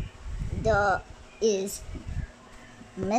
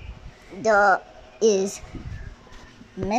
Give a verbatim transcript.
The is